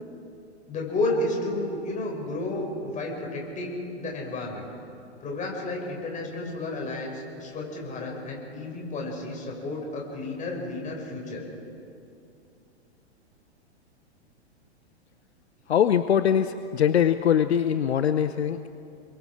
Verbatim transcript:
The goal is to, you know, grow while protecting the environment. Programs like International Solar Alliance, Swachh Bharat, and E V policies support a cleaner, greener future. How important is gender equality in modernizing